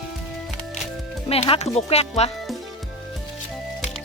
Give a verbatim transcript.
แม่ฮักคือบกแกกวะ